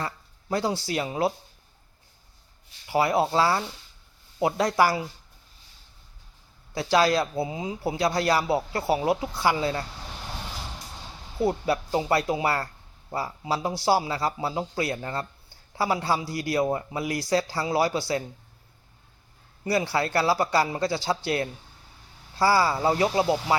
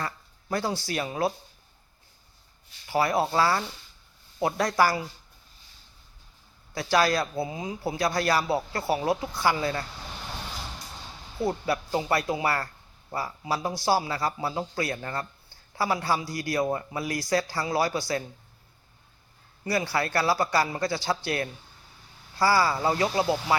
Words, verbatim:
ไม่ต้องเสี่ยงรถถอยออกร้านอดได้ตังค์แต่ใจอ่ะผมผมจะพยายามบอกเจ้าของรถทุกคันเลยนะพูดแบบตรงไปตรงมาว่ามันต้องซ่อมนะครับมันต้องเปลี่ยนนะครับถ้ามันทำทีเดียวอ่ะมันรีเซ็ตทั้ง ร้อยเปอร์เซ็นต์ เงื่อนไขการรับประกันมันก็จะชัดเจนถ้าเรายกระบบใหม่